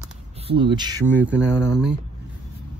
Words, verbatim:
fluid schmooping out on me.